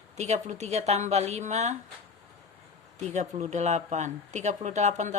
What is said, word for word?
tiga puluh tiga tambah lima, tiga puluh delapan. tiga puluh delapan